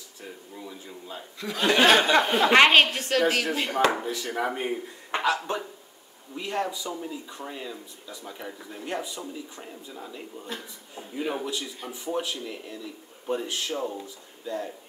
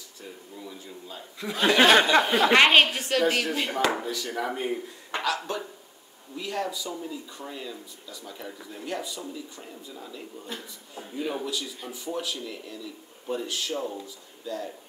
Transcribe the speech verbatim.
to ruin June's life. I hate you so deeply. That's just my mission. I mean, I, but we have so many crams. That's my character's name. We have so many crams in our neighborhoods, you know, which is unfortunate, and it, but it shows that